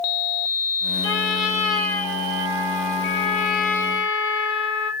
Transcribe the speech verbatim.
(no speech)